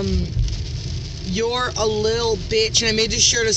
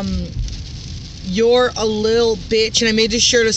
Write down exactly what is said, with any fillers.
Um, you're a little bitch, and I made this shirt